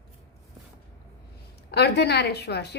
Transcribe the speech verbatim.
Ardhanarishvara